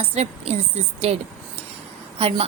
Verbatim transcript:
Ashraf insisted. Her,